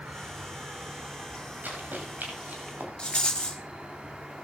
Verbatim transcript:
(no speech)